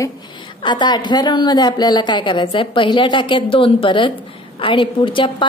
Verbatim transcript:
आता आठव्या राऊंड मध्ये आपल्याला काय करायचं आहे, पहिल्या टाक्यात दोन परत आणि पुढच्या पाच